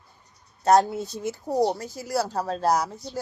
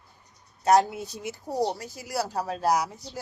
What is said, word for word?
การมีชีวิตคู่ไม่ใช่เรื่องธรรมดาไม่ใช่เรื่อง